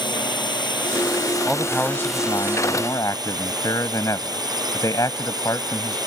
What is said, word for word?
All the powers of his mind were more active and clearer than ever, but they acted apart from his